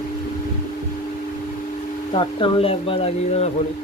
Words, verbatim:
তারটা হলে একবার লাগিয়ে দেওয়া ফোনে।